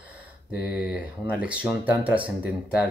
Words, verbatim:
de una lección tan trascendental